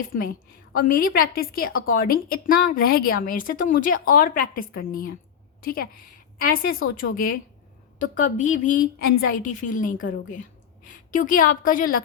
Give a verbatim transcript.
Life में और मेरी प्रैक्टिस के अकॉर्डिंग इतना रह गया मेरे से, तो मुझे और प्रैक्टिस करनी है, ठीक है। ऐसे सोचोगे तो कभी भी एंजाइटी फील नहीं करोगे, क्योंकि आपका जो लक्ष्य